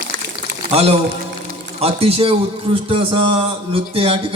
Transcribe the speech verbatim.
hello, अतिशय उत्कृष्ट असं नृत्य या ठिकाणी